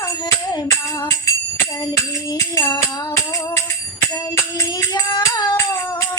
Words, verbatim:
है माँ चली आओ चली आओ